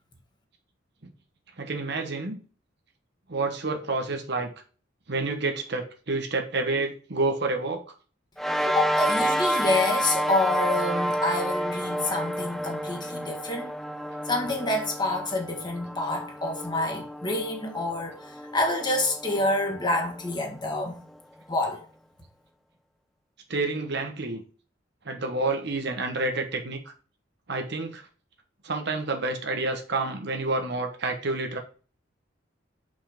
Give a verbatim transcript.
I can imagine. What's your process like when you get stuck? Do you step away, go for a walk? Usually yes, or um, I will read something completely different, something that sparks a different part of my brain, or I will just stare blankly at the wall. Staring blankly at the wall is an underrated technique. I think sometimes the best ideas come when you are not actively trying.